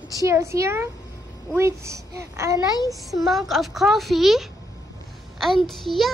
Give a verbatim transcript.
chairs here with a nice mug of coffee, and yeah.